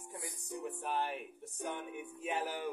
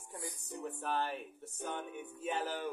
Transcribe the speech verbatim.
Commit suicide. The sun is yellow.